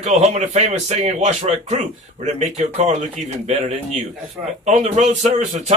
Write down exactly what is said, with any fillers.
Go home of the famous singing Wash Right crew, where they make your car look even better than you. That's right. On the road service with